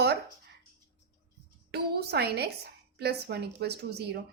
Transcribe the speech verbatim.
और to sine x plus one equals to zero.